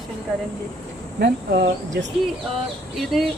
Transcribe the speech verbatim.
ਕਰਾਂਗੇ ma'am just ਇਹਦੇ